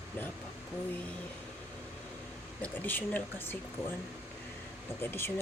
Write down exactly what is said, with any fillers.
Napakoy nag-additional kasi kuan nag-additional